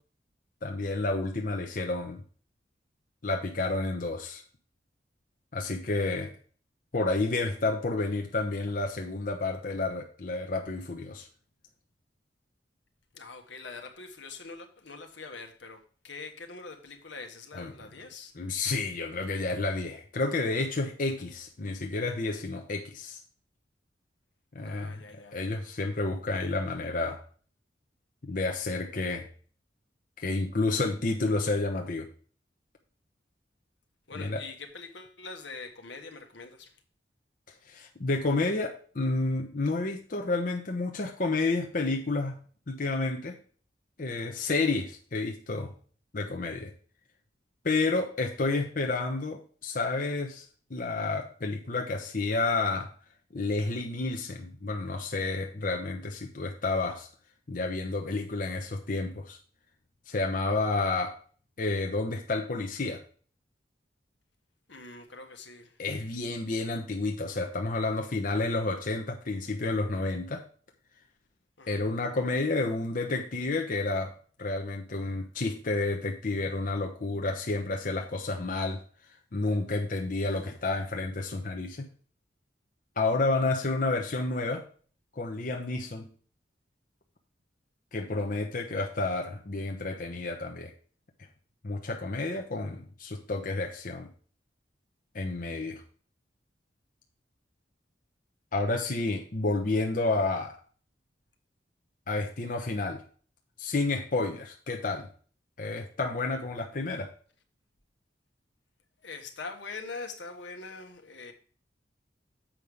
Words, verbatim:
También la última le hicieron, la picaron en dos. Así que por ahí debe estar por venir también la segunda parte de la, la de Rápido y Furioso. Ah, ok, la de Rápido y Furioso no la, no la fui a ver, pero ¿qué, qué número de película es? ¿Es la, la diez? Sí, yo creo que ya es la diez. Creo que de hecho es X, ni siquiera es diez, sino X. Ah, ya, Eh, ya. ellos siempre buscan ahí la manera de hacer que, que incluso el título sea llamativo. Bueno, Mira, ¿y qué películas de comedia me recomiendas? de comedia, mm, no he visto realmente muchas comedias, películas últimamente. Eh, series he visto de comedia. Pero estoy esperando, ¿sabes? La película que hacía Leslie Nielsen. Bueno, no sé realmente si tú estabas ya viendo película en esos tiempos. Se llamaba eh, ¿Dónde está el policía? Mm, creo que sí. Es bien, bien antigüita. O sea, estamos hablando finales de los ochenta, principios de los noventa. Era Ajá. una comedia de un detective que era realmente un chiste de detective, era una locura, siempre hacía las cosas mal, nunca entendía lo que estaba enfrente de sus narices. Ahora van a hacer una versión nueva con Liam Neeson que promete que va a estar bien entretenida también. Mucha comedia con sus toques de acción en medio. Ahora sí, volviendo a, a Destino Final, sin spoilers, ¿qué tal? ¿Es tan buena como las primeras? Está buena, está buena. eh,